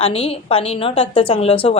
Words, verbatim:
आणि पाणी न टाकता चांगलं असं